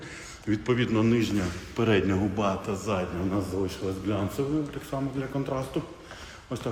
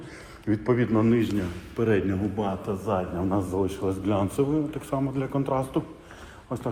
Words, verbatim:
Відповідно, нижня, передня губа та задня у нас залишилась глянцевою, так само для контрасту. Ось так